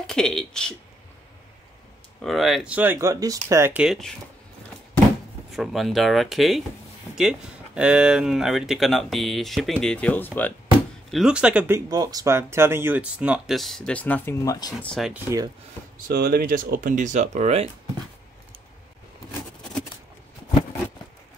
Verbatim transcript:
package. Alright, so I got this package from Mandara K. Okay, and I already taken out the shipping details, but it looks like a big box, but I'm telling you it's not. There's, there's nothing much inside here. So let me just open this up, alright?